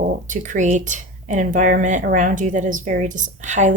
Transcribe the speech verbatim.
to create an environment around you that is very dis- highly